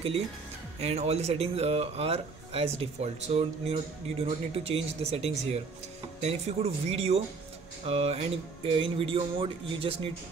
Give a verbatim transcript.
and all the settings uh, are as default, so you know you do not need to change the settings here. Then if you go to video uh, and uh, in video mode you just need